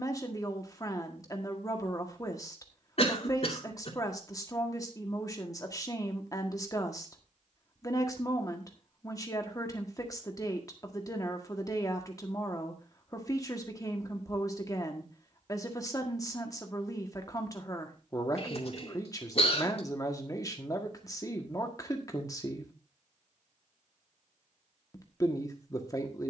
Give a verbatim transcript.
Imagine the old friend and the rubber of whist. Her face expressed the strongest emotions of shame and disgust. The next moment, when she had heard him fix the date of the dinner for the day after tomorrow, her features became composed again, as if a sudden sense of relief had come to her. We're reckoning with creatures that man's imagination never conceived, nor could conceive. Beneath the faintly